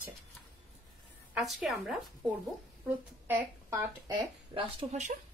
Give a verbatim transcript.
আজকে আমরা পড়ব এক পার্ট এক রাষ্ট্রভাষা